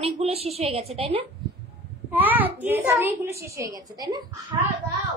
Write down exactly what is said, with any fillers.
অনেকগুলো শেষ হয়ে গেছে তাই না? হ্যাঁ, অনেকগুলো শেষ হয়ে গেছে তাই না? হ্যাঁ দাও।